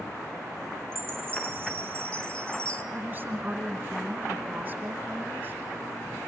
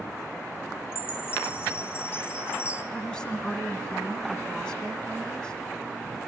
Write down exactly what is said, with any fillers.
Are there some other informative aspects on this?